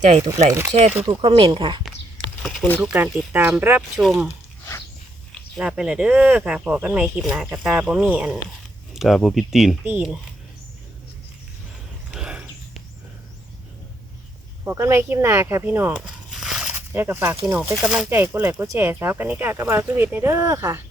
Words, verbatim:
ใจทุกไลค์ทุกแชร์ทุกๆคอมเมนต์ค่ะขอบคุณทุกการติดตามรับชมลาไปเลยเด้อค่ะพอกันใหม่คลิปหน้ากระตาบ่มีอันตาบ่ปิดตีนตีนพอกันใหม่คลิปหน้าค่ะพี่น้องแล้วก็ฝากพี่น้องเป็นกำลังใจกดไลค์กดแชร์สาวกันิกากระบาลสวิตในเด้อค่ะ